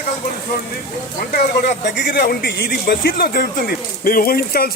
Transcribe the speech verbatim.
చూడండి వంటగది కూడా దగ్గరగా ఉండి ఇది మసీదులో జరుగుతుంది. మీరు ఊహించాల్సి